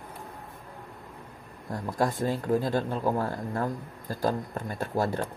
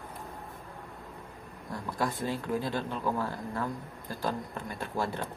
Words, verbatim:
Nah, maka hasilnya yang keluar ini adalah nol koma enam Newton per meter kuadrat.